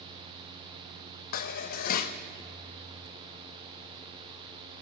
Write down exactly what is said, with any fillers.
(no speech)